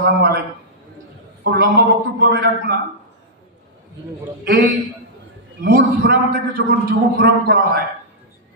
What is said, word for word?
আসসালামু আলাইকুম। খুব লম্বা বক্তব্য আমি রাখবো না। এই মূল ফোরাম থেকে যখন যুব ফোরাম করা হয়